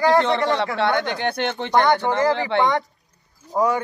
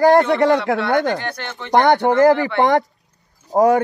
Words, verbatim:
कैसे गलत कर पाँच हो गए अभी पाँच और